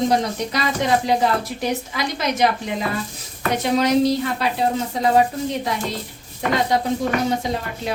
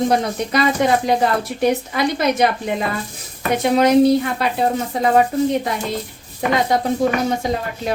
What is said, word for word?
बनवते का तर आपल्या गावची टेस्ट आली पाहिजे आपल्याला, त्याच्यामुळे मी हा पाट्यावर मसाला वाटून घेत आहे। चला आता आपण पूर्ण मसाला वाटल्या